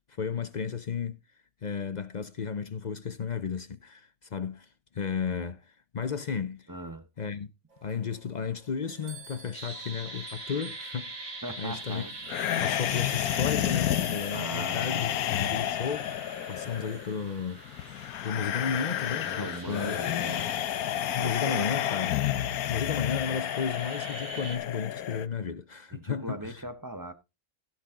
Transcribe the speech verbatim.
Foi uma experiência, assim, é, daquelas que realmente não vou esquecer na minha vida, assim, sabe? É, mas, assim, Ah. é, além disso, tudo- além de tudo isso, né, para fechar aqui, né, o- a tour, a gente também passou por esse histórico, né, da, da tarde do show, passamos ali pelo, pelo Museu da Manhã também, que foi o Museu da Manhã, cara. O Museu da Manhã é uma das coisas mais ridiculamente bonitas que eu já vi na minha vida. Ridiculamente é a palavra.